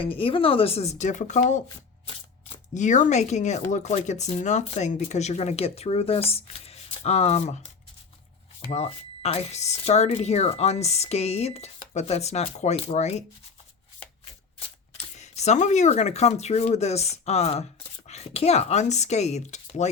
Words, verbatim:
Even though this is difficult, you're making it look like it's nothing because you're going to get through this. Um, well, I started here unscathed, but that's not quite right. Some of you are going to come through this, uh, yeah, unscathed, like